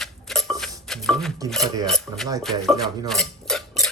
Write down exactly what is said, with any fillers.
กินปลาแดกน้ำลายแตกอีกแล้วพี่น้อง